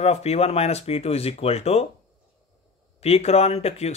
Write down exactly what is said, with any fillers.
of P one minus P two is equal to P cron into Q